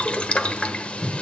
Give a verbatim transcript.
(no speech)